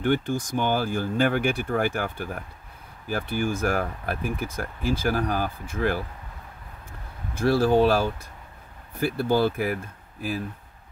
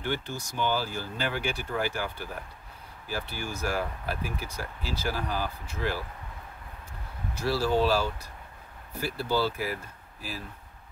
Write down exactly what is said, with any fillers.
Do it too small, you'll never get it right after that. You have to use a, I think it's an inch and a half drill. Drill the hole out, fit the bulkhead in,